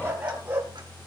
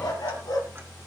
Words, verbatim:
(no speech)